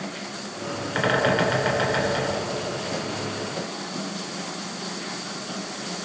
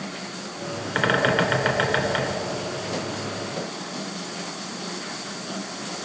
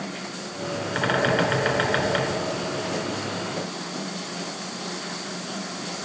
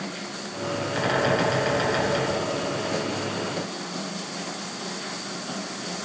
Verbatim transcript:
(no speech)